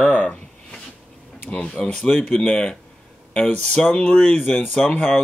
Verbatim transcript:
I'm, I'm sleeping there, and for some reason, somehow,